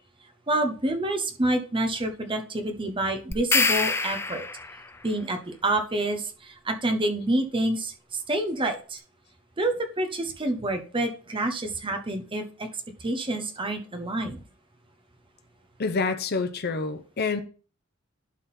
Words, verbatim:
While boomers might measure productivity by visible effort, being at the office, attending meetings, staying late. Both approaches can work, but clashes happen if expectations aren't aligned. That's so true. And